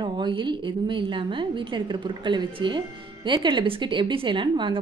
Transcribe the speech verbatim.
oil எதுவுமே இல்லாமல் வீட்டில் இருக்கிற பொருட்களை வச்சு வேர்க்கடலை பிஸ்கட் எப்படி செய்யலான்னு வாங்க